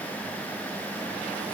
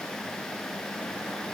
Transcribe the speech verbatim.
(no speech)